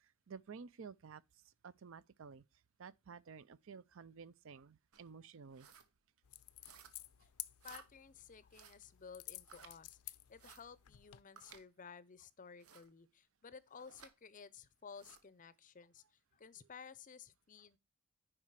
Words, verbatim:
The brain fills gaps automatically. That pattern feels convincing emotionally. Pattern seeking is built into us. It helps humans survive historically, but it also creates false connections. Conspiracies feed